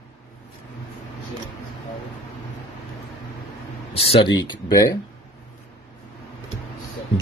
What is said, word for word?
Sadiq B.